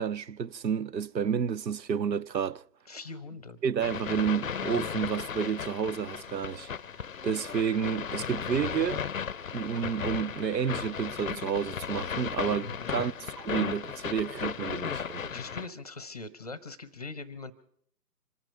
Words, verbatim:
Italienischen Pizzen ist bei mindestens vierhundert Grad. vierhundert? Geht einfach in den Ofen, was du bei dir zu Hause hast, gar nicht. Deswegen, es gibt Wege, um, um eine ähnliche Pizza zu Hause zu machen, aber ganz so wie in der Pizzeria kriegt man die nicht. Ich bin jetzt interessiert. Du sagst, es gibt Wege, wie man